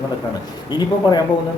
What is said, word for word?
നടക്കാണ്. ഇനിയിപ്പോൾ പറയാൻ പോകുന്നത്